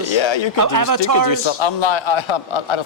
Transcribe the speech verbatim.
Yeah, you could do, you could do something. I'm not. I, I, I don't.